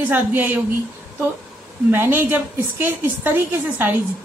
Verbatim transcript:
साथ भी आई होगी। तो मैंने जब इसके इस तरीके से साड़ी